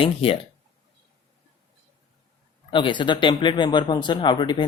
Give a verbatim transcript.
here. Okay, so the template member function, how to define